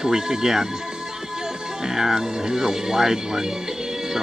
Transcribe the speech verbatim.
week again, and here's a wide one.